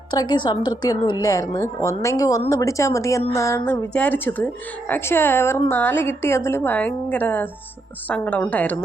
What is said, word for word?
അത്രയ്ക്ക് സംതൃപ്തിയൊന്നും ഇല്ലായിരുന്നു. ഒന്നെങ്കിൽ ഒന്ന് പിടിച്ചാൽ മതിയെന്നാണ് വിചാരിച്ചത്. പക്ഷേ വെറും നാല് കിട്ടിയതിൽ ഭയങ്കര സങ്കടം ഉണ്ടായിരുന്നു.